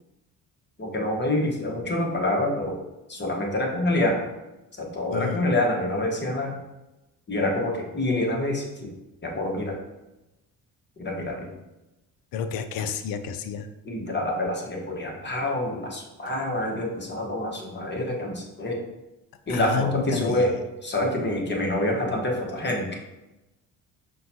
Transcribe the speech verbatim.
Como que no me dirigía mucho las palabras, pero solamente era con Eliana. O sea, todo era con Eliana, yo no le decía nada. Y era como que, y Eliana me dice, sí, mi amor, mira, mira, mira, mira. ¿Pero qué, qué hacía? ¿Qué hacía? Y la, la pela se le ponía atado, la sumaba, yo empezaba con una sumadera que no sé qué. Y la foto que sube, sabes que mi, que mi novia es bastante fotogénica.